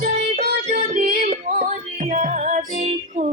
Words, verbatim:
জৈব যদি মরিয়া দেখো